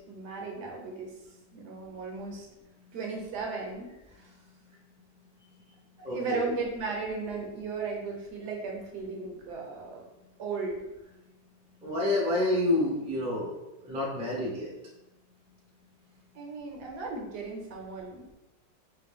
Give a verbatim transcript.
married now because you know I'm almost twenty-seven. If I don't get married in a year, I will feel like I'm feeling uh, old. Why, why are you, you know, not married yet? I mean, I'm not getting someone